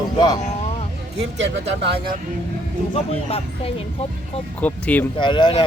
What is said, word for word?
ถูกต้องทีมเจ็ดประจันบานครับผมก็เพิ่งแบบเคยเห็นครบครบครบทีมแต่แล้ว